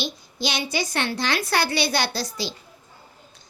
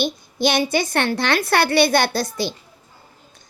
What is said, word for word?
यांचे संधान साधले जात असते.